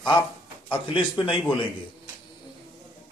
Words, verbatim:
आप अखिलेश पे नहीं बोलेंगे।